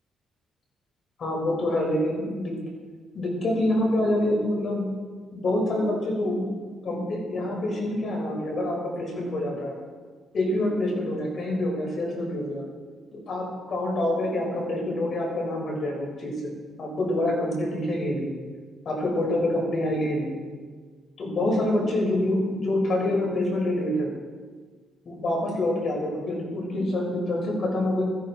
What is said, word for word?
हाँ वो तो है, लेकिन दिक, दिक्कत यहाँ पे आ जा रही है कि मतलब बहुत सारे बच्चे तो कम, यहाँ पे सीन क्या है ना, अभी अगर आपका प्लेसमेंट हो जाता है, एक भी बार प्लेसमेंट हो गया, कहीं भी हो गया, सेल्स में भी हो गया, तो आप काउंट आओगे कि आपका प्लेसमेंट हो गया, आपका नाम हट जाएगा उस चीज से, आपको दोबारा कंपनी दिखेगी ही नहीं, आपके पोर्टल पे कंपनी आएगी ही नहीं। तो बहुत सारे बच्चे जो न्यू जो थर्ड ईयर में प्लेसमेंट ले लिए थे, वो वापस लौट के आ गए, उनके उनकी इंटर्नशिप खत्म हो गई।